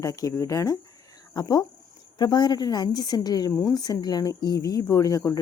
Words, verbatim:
ഉണ്ടാക്കിയ വീടാണ്. അപ്പോൾ പ്രഭാകരേട്ടൻ അഞ്ച് സെൻറ്റിൽ ഒരു മൂന്ന് സെൻറ്റിലാണ് ഈ വി ബോർഡിനെ കൊണ്ട്